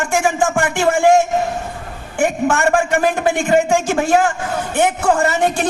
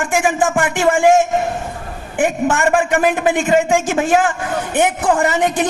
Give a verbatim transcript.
Bharatiya Janata party वाले एक बार बार comment में लिख रहे थे कि भैया एक को हराने के लिए